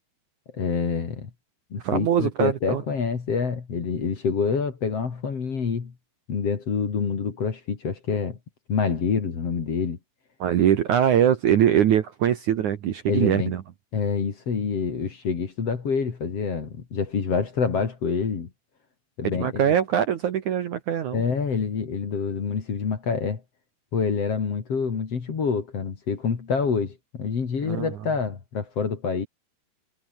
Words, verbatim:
É, não sei se Famoso, você cara, até então. conhece, é, ele, ele chegou a pegar uma faminha aí dentro do, do mundo do CrossFit. Eu acho que é Malheiros o nome dele. Malheiro. Ah, é, ele, ele é conhecido, né? Acho que é Ele é Guilherme, né? bem. É isso aí. Eu cheguei a estudar com ele, fazia, já fiz vários trabalhos com ele. É É de bem, Macaé, o cara, eu não sabia que ele era de Macaé, não. é, ele, ele do, do município de Macaé. Pô, ele era muito, muito gente boa, cara. Não sei como que tá hoje. Hoje em dia ele deve Ah, estar pra fora do país.